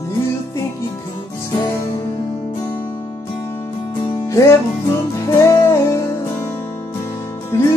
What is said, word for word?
You think you can tell heaven from hell?